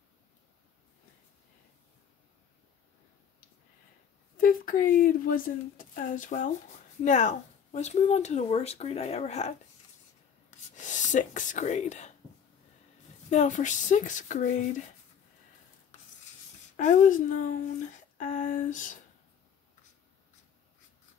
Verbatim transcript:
Fifth grade wasn't as well. Now, let's move on to the worst grade I ever had. Sixth grade. Now, for sixth grade, I was known as